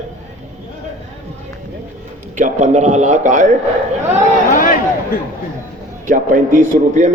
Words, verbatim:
क्या पंद्रह लाख आए? क्या पैंतीस रुपये